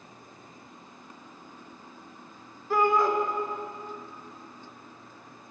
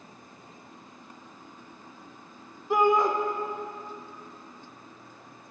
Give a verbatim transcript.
Philip!